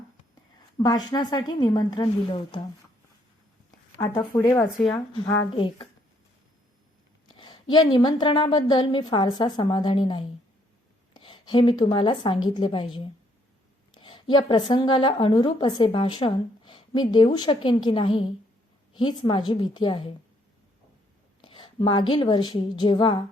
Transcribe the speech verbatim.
भाषणासाठी निमंत्रण दिलं होतं. आता पुढे वाचूया भाग एक. या निमंत्रणाबद्दल मी फारसा समाधानी नाही, हे मी तुम्हाला सांगितले पाहिजे. या प्रसंगाला अनुरूप असे भाषण मी देऊ शकेन की नाही हीच माझी भीती आहे. मागील वर्षी जेव्हा